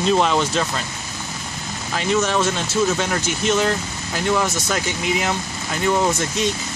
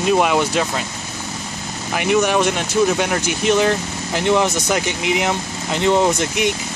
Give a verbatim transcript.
knew I was different. I knew that I was an intuitive energy healer. I knew I was a psychic medium. I knew I was a geek.